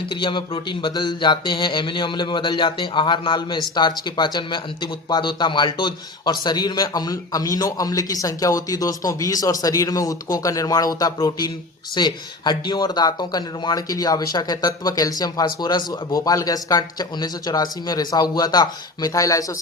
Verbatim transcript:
क्रिया में प्रोटीन बदल जाते हैं, एमिनो अम्ल में बदल जाते हैं। आहार नाल में स्टार्च के पाचन में अंतिम उत्पाद होता है माल्टोज, और शरीर में अम्ल अमीनो अम्ल की संख्या होती है दोस्तों बीस, और शरीर में ऊतकों का निर्माण होता है प्रोटीन से। हड्डियों और दांतों का निर्माण के लिए आवश्यक है तत्व कैल्शियम, फास्फोरस। भोपाल गैस कांड उन्नीस सौ चौरासी में रिसाव हुआ था। मिथाइल